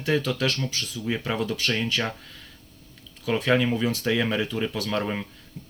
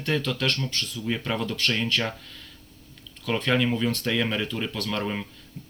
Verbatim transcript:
to też mu przysługuje prawo do przejęcia, kolokwialnie mówiąc, tej emerytury po zmarłym